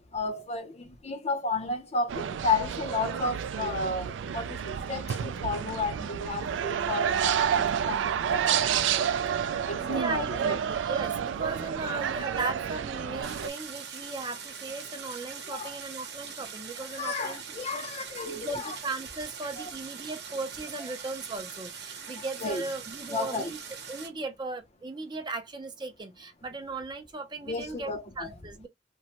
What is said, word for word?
Uh, for in case of online shopping, there is a lot of uh, what is the steps to follow, and we have to wait for a long time time uh, Yeah, extended uh, exactly. Yes, because in uh, yeah, that's the main thing which we have to face in online shopping and in offline shopping. Because in offline shopping, we get the chances for the immediate purchase and returns also. We get Right. the we, You're uh, we correct. immediate uh, immediate action is taken. But in online shopping, we Yes, didn't get the Shubha Kumar. chances.